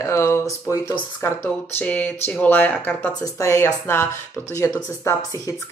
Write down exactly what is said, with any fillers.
spojitost s kartou tři, tři holé a karta cesta je jasná, protože je to cesta psychická.